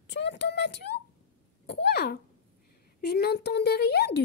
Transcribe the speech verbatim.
Tu entends Mathieu? Quoi? Je n'entendais rien du